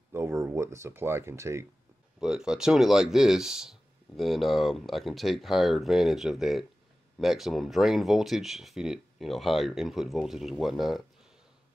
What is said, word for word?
over what the supply can take. But if I tune it like this, then um, I can take higher advantage of that maximum drain voltage, feed it, you know, higher input voltage and whatnot.